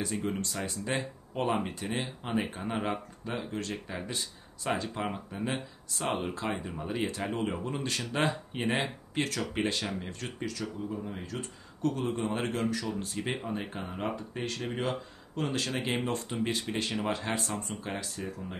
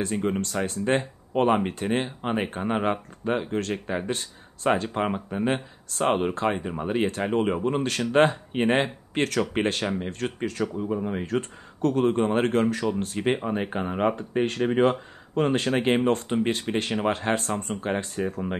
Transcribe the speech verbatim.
görünüm sayesinde olan biteni ana ekrandan rahatlıkla göreceklerdir. Sadece parmaklarını sağa doğru kaydırmaları yeterli oluyor. Bunun dışında yine birçok bileşen mevcut, birçok uygulama mevcut. Google uygulamaları görmüş olduğunuz gibi ana ekrandan rahatlıkla erişilebiliyor. Bunun dışında Gameloft'un bir bileşeni var. Her Samsung Galaxy telefonunda